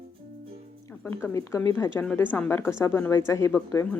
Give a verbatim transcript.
आपण कमीत कमी भाज्यांमध्ये सांबार कसा बनवायचा हे बघतोय.